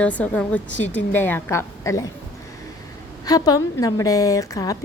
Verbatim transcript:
ദിവസമൊക്കെ നമുക്ക് ചിറ്റിൻ്റെ ആക്കാം അല്ലേ. അപ്പം നമ്മുടെ കാപ്പി